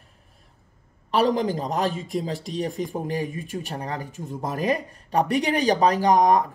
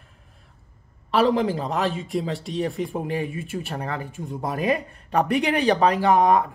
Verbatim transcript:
အားလုံးပဲမင်္ဂလာပါ U K Match ရဲ့ Facebook နဲ့ YouTube Channel ကနေကြိုဆိုပါတယ်ဒါပြီးခဲ့တဲ့ရက်ပိုင်းက